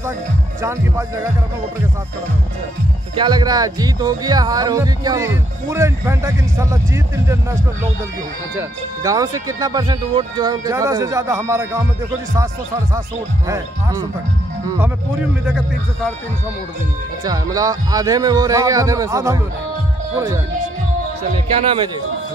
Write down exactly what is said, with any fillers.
जान की बाजी लगाकर अपने वोटर के साथ खड़ा था। तो क्या लग रहा है, जीत होगी या हार होगी? क्या पूरे घंटा की इंशाल्लाह जीत इंडियन नेशनल लोक दल की होगी। अच्छा, गांव से कितना परसेंट वोट जो है ज्यादा से ज्यादा हमारा गांव में देखो जी सात सौ साढ़े सात सौ वोट है, आठ सौ तक। तो हमें पूरी उम्मीद है कि तीन से साढ़े तीन सौ वोट देंगे। अच्छा, मतलब आधे में वो रहेंगे, आधे में आधा में। चलिए, क्या नाम है जी?